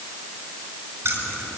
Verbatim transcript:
(no speech)